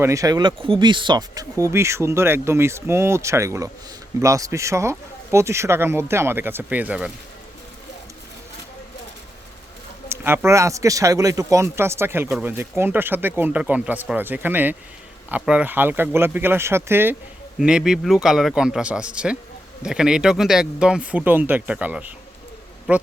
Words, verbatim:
মানে শাড়িগুলো খুবই সফট, খুবই সুন্দর, একদম স্মুথ শাড়িগুলো। ব্লাউজ পিস সহ পঁচিশশো টাকার মধ্যে আমাদের কাছে পেয়ে যাবেন। আপনারা আজকের শাড়িগুলো একটু কন্ট্রাস্টটা খেয়াল করবেন যে কোনটার সাথে কোনটার কন্ট্রাস্ট করা হয়েছে। এখানে আপনার হালকা গোলাপি কালার সাথে নেভি ব্লু কালারের কন্ট্রাস্ট আসছে। দেখেন এটাও কিন্তু একদম ফুটন্ত একটা কালার।